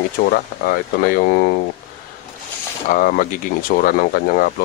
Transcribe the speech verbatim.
itsura. Uh, ito na yung uh, magiging itsura ng kanyang upload.